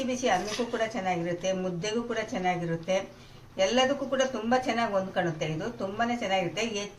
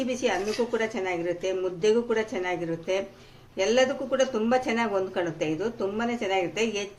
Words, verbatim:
ಬಿಸಿ ಅನ್ನಕ್ಕೂ ಕೂಡ ಚೆನ್ನಾಗಿರುತ್ತೆ, ಮುದ್ದೆಗೂ ಕೂಡ ಚೆನ್ನಾಗಿರುತ್ತೆ, ಎಲ್ಲದಕ್ಕೂ ಕೂಡ ತುಂಬಾ ಚೆನ್ನಾಗಿ ಹೊಂದ್ಕೊಳ್ಳುತ್ತೆ. ಇದು ತುಂಬಾನೇ ಚೆನ್ನಾಗಿರುತ್ತೆ.